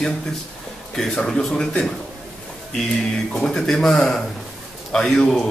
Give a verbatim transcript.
que desarrolló sobre el tema. Y como este tema ha ido